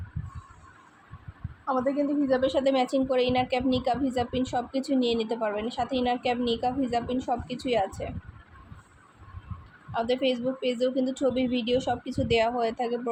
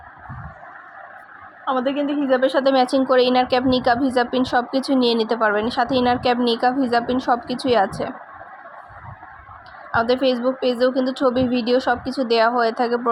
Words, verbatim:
আমাদের কিন্তু হিজাবের সাথে ম্যাচিং করে ইনার ক্যাপ, নিকাব, হিজাব পিন সব কিছু নিয়ে নিতে পারবেন। সাথে ইনার ক্যাপ, নিকাব, হিজাব পিন সব কিছুই আছে। আমাদের ফেসবুক পেজেও কিন্তু ছবি, ভিডিও সব কিছু দেওয়া হয়ে থাকে।